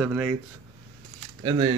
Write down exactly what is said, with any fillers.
seven eighths, and then